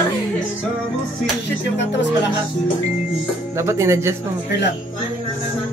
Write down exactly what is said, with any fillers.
Shit, yung kanta mas malakas. Dapat in-adjust mo. Here lang.